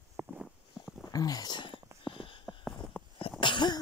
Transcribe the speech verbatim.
Evet.